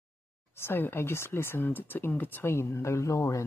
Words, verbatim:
So I just listened to In Between by Lauren.